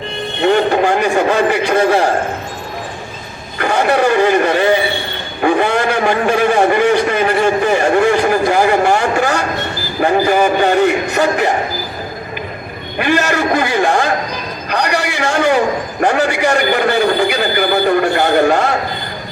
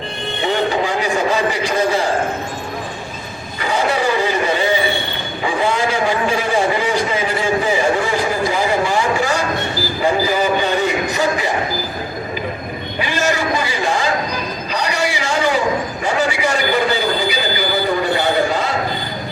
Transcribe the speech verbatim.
ಇವತ್ತು ಮಾನ್ಯ ಸಭಾಧ್ಯಕ್ಷರಾದ ಖಾದರ್ ಅವರು ಹೇಳಿದ್ದಾರೆ, ವಿಧಾನ ಮಂಡಲದ ಅಧಿವೇಶನ ನಡೆಯುತ್ತೆ, ಅಧಿವೇಶನ ಜಾಗ ಮಾತ್ರ ನಮ್ಮ ಜವಾಬ್ದಾರಿ. ಸತ್ಯ, ಇಲ್ಲಾರು ಕೂಗಿಲ್ಲ. ಹಾಗಾಗಿ ನಾನು ನನ್ನ ಅಧಿಕಾರಕ್ಕೆ ಬರದೇ ಇರೋ ಬಗ್ಗೆ ನಾನು ಕ್ರಮ ತಗೊಳಕ್ಕಾಗಲ್ಲ.